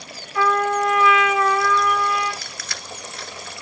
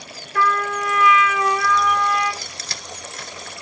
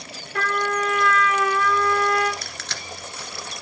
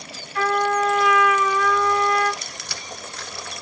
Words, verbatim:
(no speech)